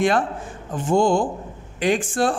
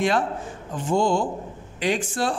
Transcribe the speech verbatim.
गया वो एक्स